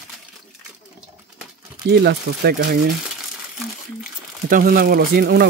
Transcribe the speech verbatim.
Y las tostecas aquí. Uh-huh. Estamos haciendo una golosina, una